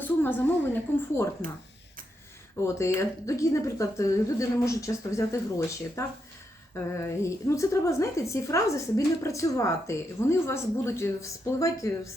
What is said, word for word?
сума замовлення комфортна. От, і тоді, наприклад, люди не можуть часто взяти гроші. Так? Ну, це треба, знаєте, ці фрази собі не працювати. Вони у вас будуть спливати